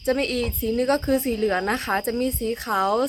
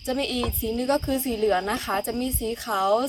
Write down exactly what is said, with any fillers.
จะมีอีกสีนึงก็คือสีเหลืองนะคะจะมีสีขาว